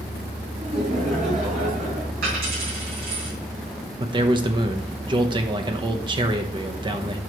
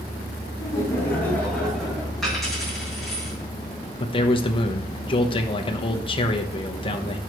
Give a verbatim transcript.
But there was the moon, jolting like an old chariot wheel down the